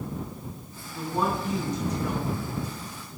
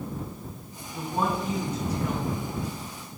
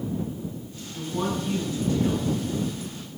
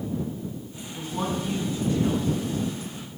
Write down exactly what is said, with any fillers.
We want you to tell me.